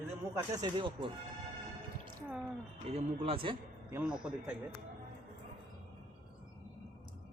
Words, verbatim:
এদিকে মুখ আছে সেদিকে অক্ষর, এই যে মুখগুলো আছে এমন অক্ষর দিক থাকবে।